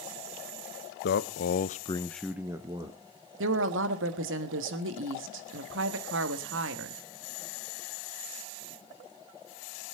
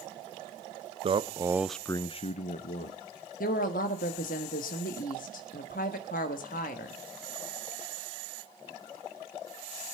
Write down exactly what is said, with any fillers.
Stop all spring shooting at once. There were a lot of representatives from the East, and a private car was hired.